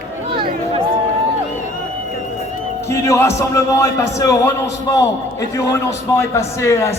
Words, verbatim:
Qui du rassemblement est passé au renoncement et du renoncement est passé à la